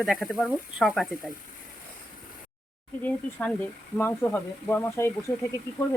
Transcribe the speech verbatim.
দেখাতে পারবো, শখ আছে তাই। যেহেতু সানডে মাংস হবে, বড়মশাই বসে থেকে কি করবে,